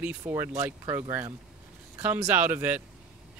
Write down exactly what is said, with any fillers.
Forward-like program comes out of it